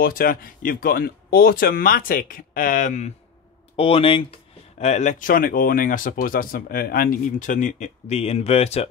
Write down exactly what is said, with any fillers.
water. You've got an automatic um, awning, uh, electronic awning, I suppose that's, uh, and you can turn the, the inverter